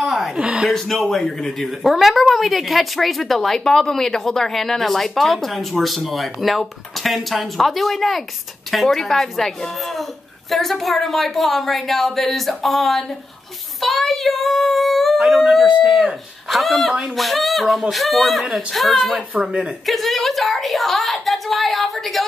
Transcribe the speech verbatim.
God, there's no way you're gonna do that. Remember when we did catchphrase with the light bulb and we had to hold our hand on this a light bulb? Ten times worse than the light bulb. Nope. Ten times worse. I'll do it next. Ten Forty-five seconds. There's a part of my palm right now that is on fire. I don't understand. How come mine went for almost four minutes? Hers went for a minute. Because it was already hot. That's why I offered to go